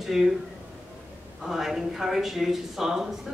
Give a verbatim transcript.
To, I encourage you to silence the